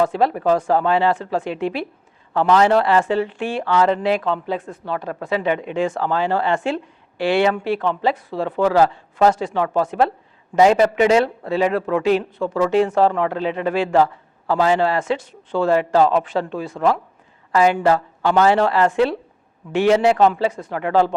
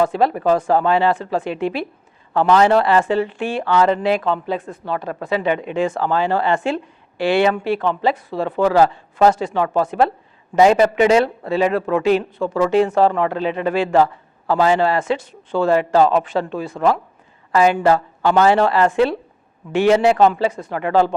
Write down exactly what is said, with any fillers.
possible because amino acid plus A T P, amino acyl tRNA complex is not represented, it is amino acyl A M P complex, so therefore uh, first is not possible. Dipeptidyl related to protein, so proteins are not related with the amino acids, so that uh, option two is wrong. And uh, amino acyl D N A complex is not at all possible.